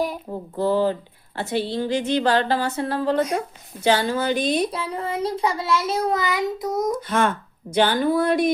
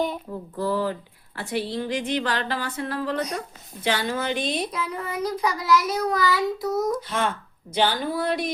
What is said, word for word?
ও god. আচ্ছা ইংরেজি বারোটা মাসের নাম বলো তো। জানুয়ারি, জানুয়ারি, ফেব্রুয়ারি, ওয়ান, টু। হ্যাঁ জানুয়ারি।